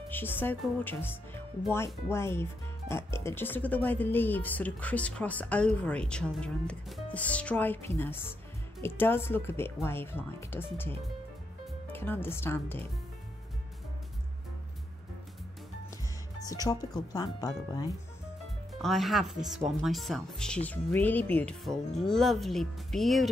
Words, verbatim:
She's so gorgeous. White wave. Uh, just look at the way the leaves sort of crisscross over each other and the, the stripiness. It does look a bit wave-like, doesn't it? Can understand it. It's a tropical plant, by the way. I have this one myself. She's really beautiful, lovely, beautiful.